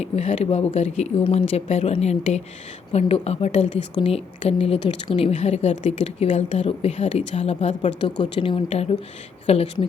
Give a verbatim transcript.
విహారీ బాబు గారికి ఇవ్వమని చెప్పారు అని అంటే పండు ఆ బట్టలు తీసుకుని కన్నీళ్లు తుడుచుకుని విహారీ గారి దగ్గరికి వెళ్తారు. విహారీ చాలా బాధపడుతూ కూర్చుని ఉంటాడు. ఇక లక్ష్మి